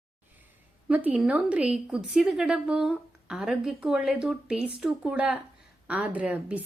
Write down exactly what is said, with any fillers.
ಮತ್ತು ಇನ್ನೊಂದ್ರಿ, ಕುದಿಸಿದ ಕಡಬು ಆರೋಗ್ಯಕ್ಕೂ ಒಳ್ಳೇದು, ಟೇಸ್ಟು ಕೂಡ. ಆದ್ರೆ ಬಿಸಿ